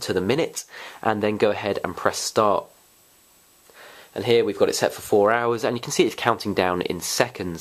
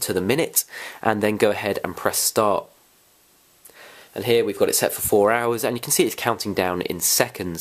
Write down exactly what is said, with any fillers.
to the minute, and then go ahead and press start. And here we've got it set for four hours, and you can see it's counting down in seconds.